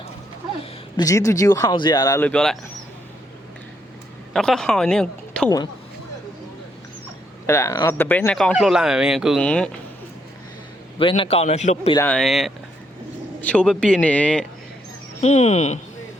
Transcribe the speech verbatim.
လူကြီးသူကြီးကိုဟောင်းစရာလားလို့ပြောလိုက်နောက်ကဟောင်းနေထုတ်ဝင်အဲ့ဒါတပည့်နှစ်ကောင်လှုပ်လိုက်မယ်ကူဘယ်နှစ်ကောင်နဲ့လှုပ်ပြလိုက်ချိုးပပြည့်နေဟွန်း